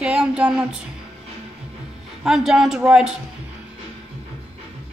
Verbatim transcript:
Okay, I'm done. Not, I'm done to ride.